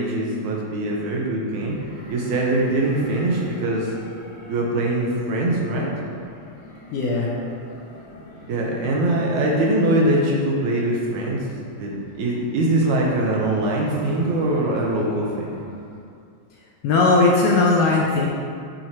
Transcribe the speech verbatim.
This must be a very good game. You said that you didn't finish because you were playing with friends, right? Yeah, and I, I didn't know that you could play with friends. Is, is this like an online thing or a local thing? No, it's an online thing.